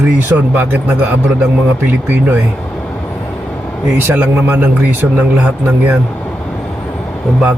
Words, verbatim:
reason bakit nag-abroad ang mga Pilipino eh. E, isa lang naman ang reason ng lahat ng yan. Kung bakit